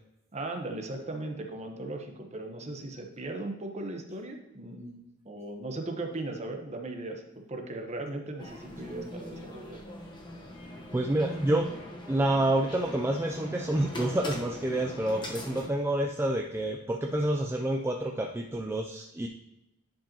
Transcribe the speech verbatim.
Ándale, exactamente como antológico, pero no sé si se pierde un poco la historia. mm, O no sé tú qué opinas, a ver, dame ideas, porque realmente necesito ideas para desarrollar. Pues mira, yo la, ahorita lo que más me surge son tú sabes más que ideas, pero por ejemplo tengo esta de que, ¿por qué pensamos hacerlo en cuatro capítulos? Y